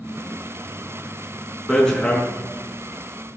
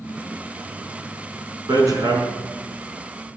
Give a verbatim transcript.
Bench, man.